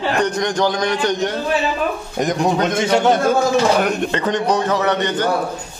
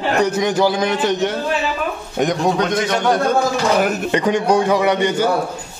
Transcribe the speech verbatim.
পেছনে জল মেরেছে, এই যে এই যে বউ পেছনে জল দিয়েছে, এক্ষুনি বউ ঝগড়া দিয়েছে।